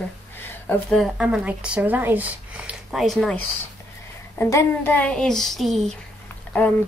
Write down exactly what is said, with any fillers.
of the Ammonite, so that is that is nice. And then there is the um,